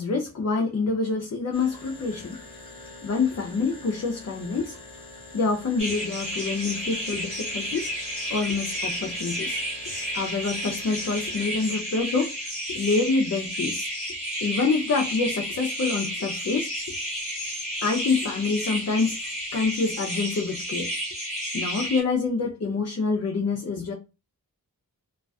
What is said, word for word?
risk while individuals see them as preparation. When family pushes timelines, they often believe they are preventing future difficulties or missed opportunities. However, personal choice made under pressure rarely bring peace. Even if they appear successful on the surface, I think families sometimes confuse urgency with care, not realizing that emotional readiness is just